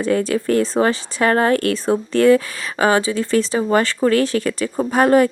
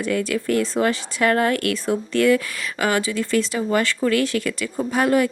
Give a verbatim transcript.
যায় যে face wash ছাড়া এই সোপ দিয়ে যদি ফেসটা ওয়াশ করি সেক্ষেত্রে খুব ভালো